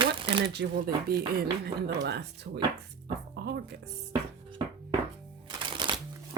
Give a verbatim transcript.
What energy will they be in in the last two weeks of August?